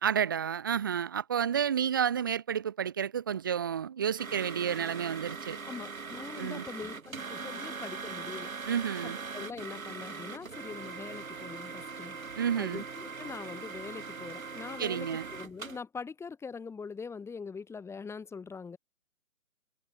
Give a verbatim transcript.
அடடா! ஆஹ. அப்ப வந்து நீங்க வந்து மேற்படிப்பு படிக்கிறக்கு கொஞ்சம் யோசிக்க வேண்டிய நிலைமை வந்துருச்சு. ஆமா. நான் வந்து ம். அப்ப மேற்படிப்பு சரியா படிக்க முடியல. ம்ஹ்ம். அதுக்கு பதிலா என்ன பண்ணேன் அப்டின்னா, சரி நம்ம வேலைக்கு போலாம் ஃபர்ஸ்ட்டு. ம்ஹ்ம். அப்டின்னு சொல்லிட்டு நான் வந்து வேலைக்கு போறேன். நான் சரிங்க. வேலைக்கு போகும்பொழுது நான் படிக்கிறக்கு இறங்கும் பொழுதே வந்து எங்க வீட்ல வேணான்னு சொல்றாங்க.